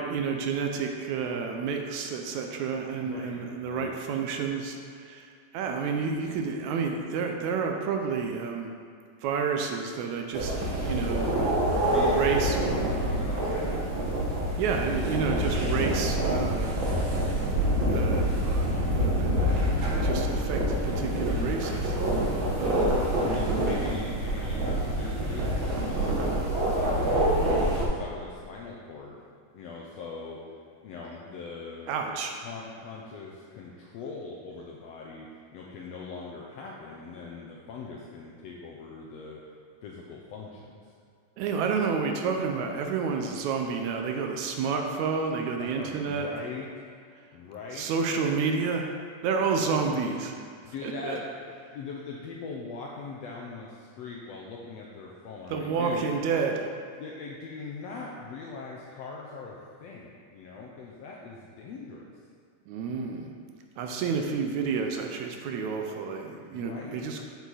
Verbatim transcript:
you know, genetic uh, mix, et cetera, and, and the right functions. Ah, I mean, you, you could. I mean, there there are probably um, viruses that are just, you know, race. Yeah, you know, just race. Uh, uh, just affect particular races. Ouch. Conscious control over the body, you know, can no longer happen, and then the fungus can take over the physical functions. Anyway, I don't know what we're talking about. Everyone's a zombie now. They got the smartphone, they got the internet, right, right. social media. They're all zombies. Dude, that, the, the people walking down the street while looking at their phone. The Walking Dead. They, they do not realize cars are a thing, you know, because that is dangerous. Mm. I've seen a few videos, actually. It's pretty awful. Like, you know, right. they just